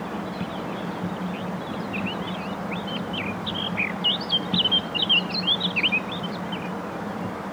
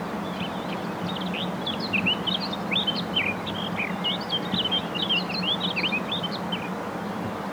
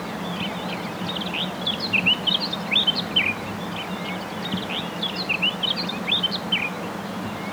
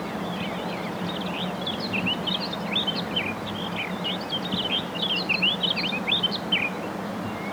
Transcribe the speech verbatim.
(no speech)